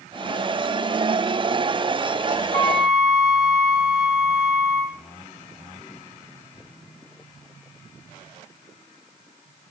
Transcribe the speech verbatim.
(no speech)